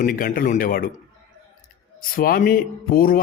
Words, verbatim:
కొన్ని గంటలు ఉండేవాడు. స్వామి పూర్వ